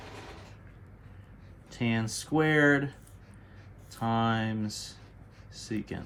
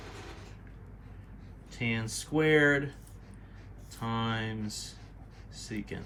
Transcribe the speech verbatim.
tan squared times secant.